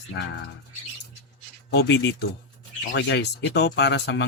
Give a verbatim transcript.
na O B D two. Okay guys, ito para sa mga